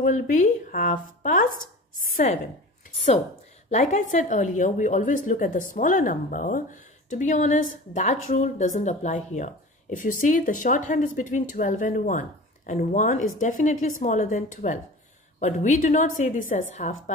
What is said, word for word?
will be half past seven. So, like I said earlier, we always look at the smaller number. To be honest, that rule doesn't apply here. If you see, the shorthand is between twelve and one, and one is definitely smaller than twelve. But we do not say this as half past